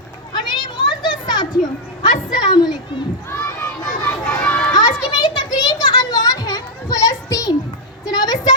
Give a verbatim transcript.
और मेरे मोअज़्ज़ज़ साथियों, अस्सलाम वालेकुम। आज की मेरी तकरीर का अनवान है फ़लस्तीन। जनाब